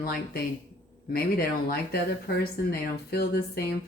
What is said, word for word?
like they, maybe they don't like the other person, they don't feel the same